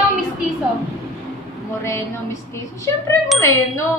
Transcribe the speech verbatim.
Mestizo. Moreno, mestizo. Siyempre moreno.